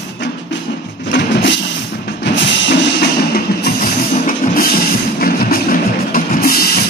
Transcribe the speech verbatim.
(no speech)